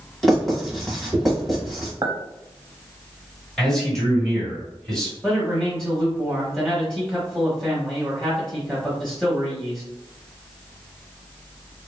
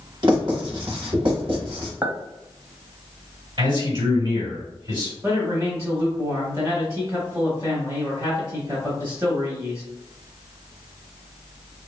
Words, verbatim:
As he drew near, his Let it remain till lukewarm, then add a teacupful of family or half a teacup of distillery yeast.